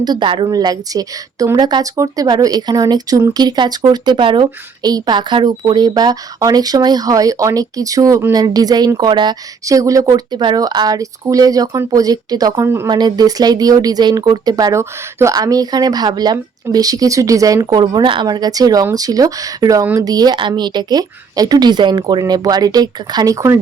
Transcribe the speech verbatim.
কিন্তু দারুণ লাগছে। তোমরা কাজ করতে পারো, এখানে অনেক চুমকির কাজ করতে পারো এই পাখার উপরে, বা অনেক সময় হয় অনেক কিছু ডিজাইন করা, সেগুলো করতে পারো। আর স্কুলে যখন প্রজেক্টে তখন মানে দেশলাই দিয়েও ডিজাইন করতে পারো। তো আমি এখানে ভাবলাম বেশি কিছু ডিজাইন করব না, আমার কাছে রং ছিল, রং দিয়ে আমি এটাকে একটু ডিজাইন করে নেব। আর এটা খানিকক্ষণ